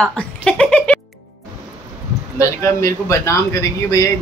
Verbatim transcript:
मैंने कहा मेरे को बदनाम करेगी भैया।